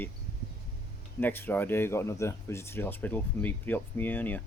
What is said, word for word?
Next Friday I got another visit to the hospital for me pre-op for my hernia.